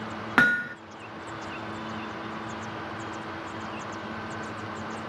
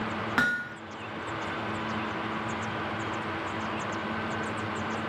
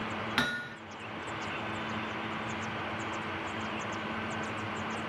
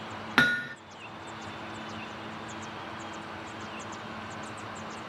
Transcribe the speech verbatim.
(no speech)